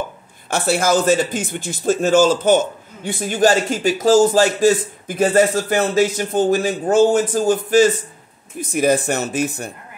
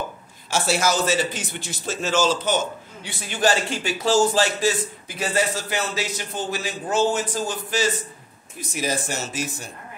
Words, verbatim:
I say, how is that a piece with you splitting it all apart? You see, you got to keep it closed like this because that's the foundation for when it grow into a fist. You see, that sound decent.